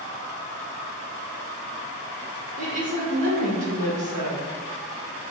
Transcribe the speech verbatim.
It is like nothing to live so.